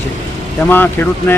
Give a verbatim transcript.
છે તેમાં ખેડૂતને